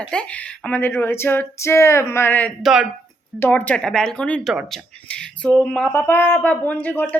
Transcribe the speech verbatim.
সাথে আমাদের রয়েছে হচ্ছে মানে দর দরজাটা ব্যালকনির দরজা। সো মা পাপা বা বোন যে ঘরটা